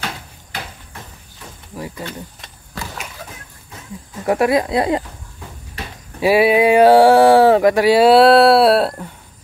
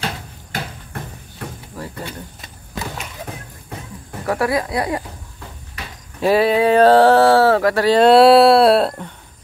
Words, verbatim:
Ikan tuh. Kotor ya, ya, ya. Ya, ya, ya, kotor ya.